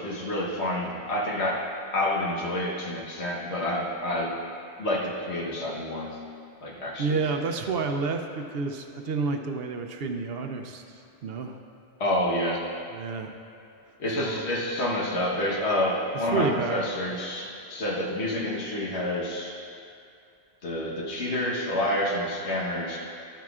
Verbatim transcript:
is really fun. I think I I would enjoy it to an extent, but I I like the creative side more, like actually. Yeah, that's why I left because I didn't like the way they were treating the artists. No. Oh yeah, Yeah, it's just it's so messed up. There's uh it's one of really my bad. professors said that the music industry has the the cheaters, the liars, and the scammers